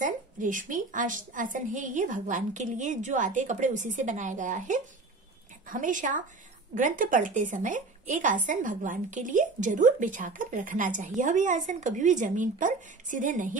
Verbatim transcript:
आसन, रेशमी आसन है ये भगवान के लिए जो आते कपड़े उसी से बनाया गया है। हमेशा ग्रंथ पढ़ते समय एक आसन भगवान के लिए जरूर बिछाकर रखना चाहिए। यह भी आसन कभी भी जमीन पर सीधे नहीं